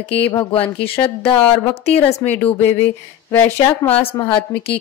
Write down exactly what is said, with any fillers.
के भगवान की श्रद्धा और भक्ति रस में डूबे हुए वैशाख मास महात्म्य की